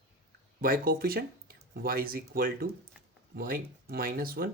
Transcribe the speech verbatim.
y coefficient, y is equal to y minus one